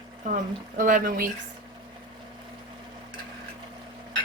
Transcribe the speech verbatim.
um, eleven weeks.